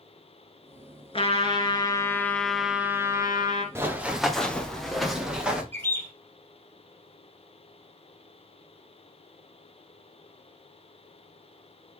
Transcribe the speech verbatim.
(no speech)